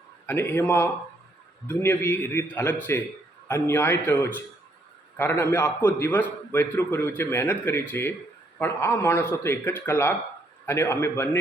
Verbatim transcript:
અને એમાં દુનિયાવી રીત અલગ છે, અન્યાય થયો છે. કારણ અમે આખો દિવસ વહેતરું કર્યું છે, મહેનત કરી છે, પણ આ માણસો તો એક જ કલાક અને અમે બંને